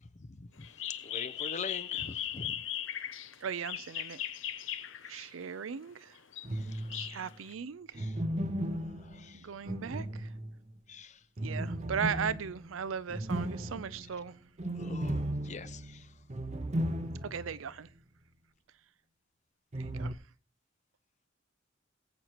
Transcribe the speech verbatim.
Waiting for the link. Oh yeah, I'm sending it. Sharing. Copying. Going back. Yeah, but I, I do. I love that song. It's so much soul. Yes. Okay, there you go, hun. There you go.